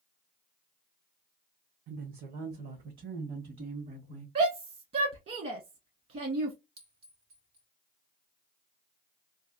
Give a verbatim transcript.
And then Sir Lancelot returned unto Dame Bragwaine. Mister Penis, can you